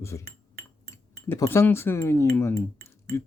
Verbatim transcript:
요술이. 근데 법상 스님은